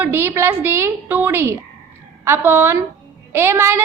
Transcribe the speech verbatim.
D plus D to D upon A minus